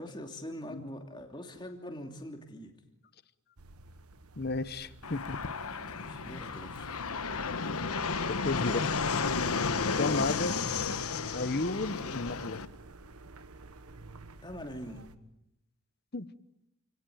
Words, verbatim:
روسيا الصين أكبر، روسيا أكبر من الصين بكتير. ماشي. ابتدي بقى. كم عدد عيون النحلة؟ ثمان عيون.